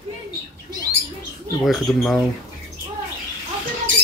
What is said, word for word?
يبغى يخدم معاهم.